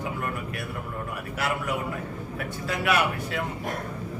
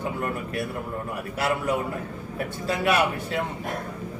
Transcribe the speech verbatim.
రాష్ట్రంలోనూ కేంద్రంలోనూ అధికారంలో ఉన్నాయి. ఖచ్చితంగా ఆ విషయం